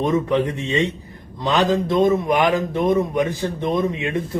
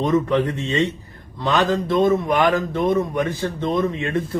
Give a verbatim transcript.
ஒரு பகுதியை மாதந்தோறும் வாரந்தோறும் வருஷந்தோறும் எடுத்து